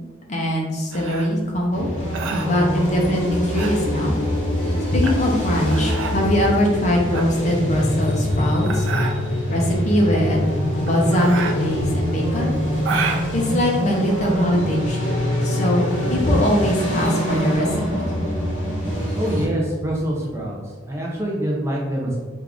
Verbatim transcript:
and celery combo, but I'm definitely curious now. Speaking of crunch, have you ever tried roasted Brussels sprouts? Recipe with balsamic glaze and bacon? It's like my little holiday treat. So people always ask for the recipe. Oh yes, Brussels sprouts. I actually did like them as